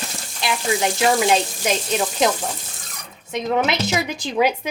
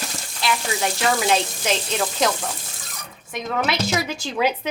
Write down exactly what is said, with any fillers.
after they germinate, they, it'll kill them. So you want to make sure that you rinse this